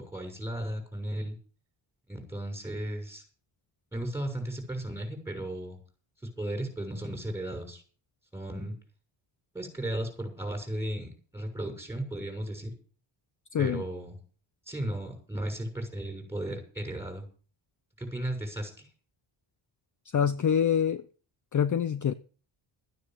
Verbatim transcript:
poco aislada con él. Entonces, me gusta bastante ese personaje, pero sus poderes pues no son los heredados. Son pues creados por a base de reproducción, podríamos decir. Sí. Pero sí, no, no es el, per- el poder heredado. ¿Qué opinas de Sasuke? ¿Sabes qué? Creo que ni siquiera.